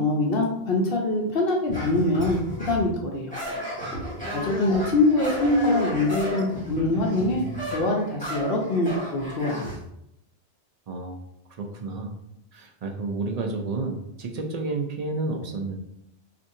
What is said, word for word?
경험이나 관찰을 편하게 나누면 부담이 덜해요. 가족이나 친구의 생각을 연결된 부분을 활용해 대화를 다시 열어보는 것도 좋아요. 아, 그렇구나. 아, 그럼 우리 가족은 직접적인 피해는 없었는데